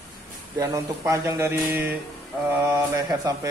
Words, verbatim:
Dan untuk panjang dari uh, leher sampai